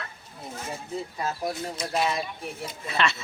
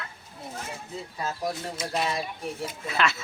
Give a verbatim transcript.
જગદીશ ઠાકોર નું બધા